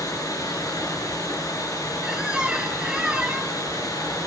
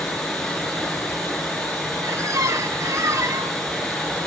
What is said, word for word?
(no speech)